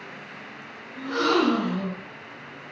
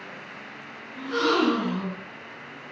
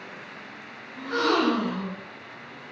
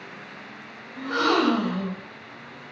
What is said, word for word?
(no speech)